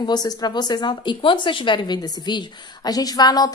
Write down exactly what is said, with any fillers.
vocês para vocês. E quando vocês estiverem vendo esse vídeo, a gente vai anotar